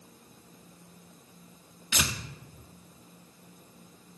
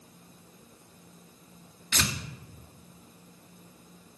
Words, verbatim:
(no speech)